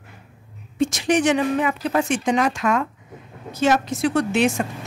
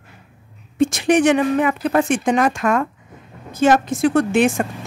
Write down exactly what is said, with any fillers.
पिछले जन्म में आपके पास इतना था कि आप किसी को दे सकते